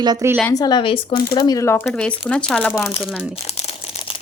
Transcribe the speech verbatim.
ఇలా three lines అలా వేసుకొని కూడా మీరు లాకెట్ వేసుకున్నా చాలా బాగుంటుందండి.